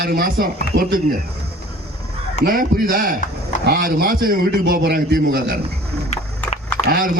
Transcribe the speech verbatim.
ஆறு மாசம் பொறுத்துக்குங்க, என்ன புரியுதா? ஆறு மாசம் வீட்டுக்கு போக போறாங்க திமுக காரங்க. ஆறு